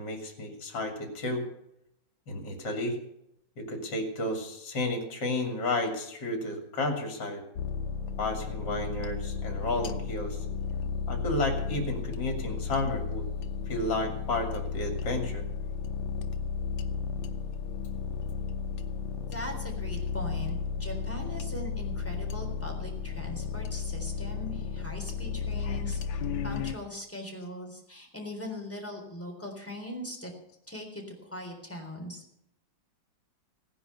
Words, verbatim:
makes me excited too. In Italy, you could take those scenic train rides through the countryside, passing vineyards and rolling hills. I feel like even commuting somewhere would feel like part of the adventure. That's a great point. Japan has an incredible public transport system, high speed trains, punctual schedules, and even little local trains that take you to quiet towns.